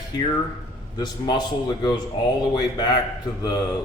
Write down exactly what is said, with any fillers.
here, this muscle that goes all the way back to the